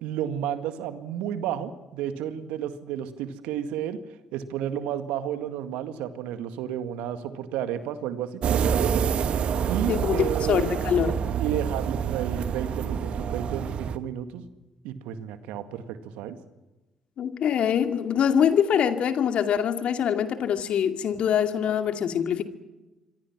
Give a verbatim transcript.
lo mandas a muy bajo. De hecho, el de los, de los tips que dice él es ponerlo más bajo de lo normal, o sea, ponerlo sobre una soporte de arepas o algo así. Sobre de calor. Y dejarlo ahí veinte, veinticinco minutos y pues me ha quedado perfecto, ¿sabes? Ok, no es muy diferente de cómo se hace arroz tradicionalmente, pero sí, sin duda es una versión simplificada.